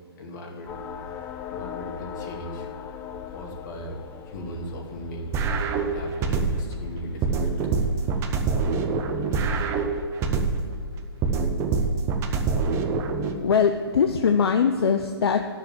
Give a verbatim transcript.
environment, environmental change caused by humans often make adapting extremely difficult. Well, this reminds us that